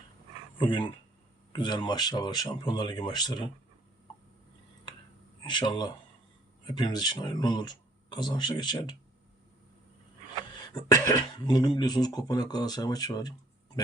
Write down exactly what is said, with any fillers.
Bugün güzel maçlar var. Şampiyonlar Ligi maçları. İnşallah hepimiz için hayırlı olur. Kazançlı geçer. Bugün biliyorsunuz Kopenhag Galatasaray maçı var.